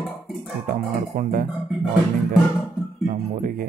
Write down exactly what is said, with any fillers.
ಊಟ ಮಾಡಿಕೊಂಡೆ ಮಾರ್ನಿಂಗ್ ನಮ್ಮೂರಿಗೆ